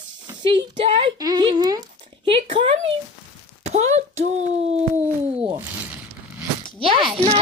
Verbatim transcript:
See that? Mm-hmm. Here, here coming Puddle. Yeah.